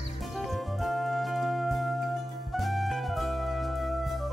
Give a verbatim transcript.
(no speech)